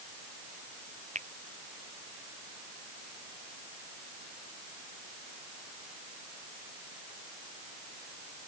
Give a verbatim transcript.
(no speech)